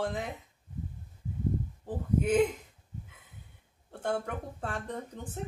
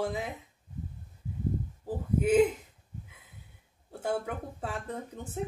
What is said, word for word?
né? Porque eu tava preocupada, que não sei